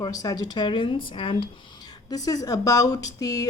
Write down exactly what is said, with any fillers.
for Sagittarians, and this is about the